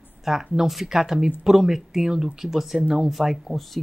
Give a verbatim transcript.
tá? Não ficar também prometendo o que você não vai conseguir.